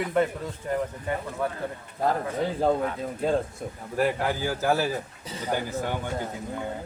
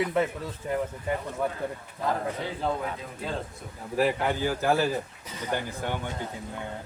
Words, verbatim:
ભાઈ પ્રવેશ આવ્યા છે, કાંઈ પણ વાત કરે બધા કાર્ય ચાલે છે, બધાની સહમતીથી